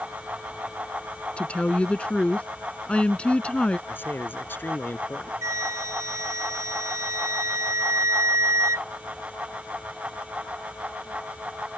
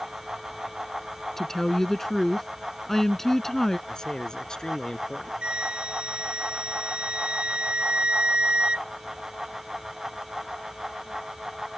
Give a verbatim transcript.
To tell you the truth, I am too tired. I say it is extremely important.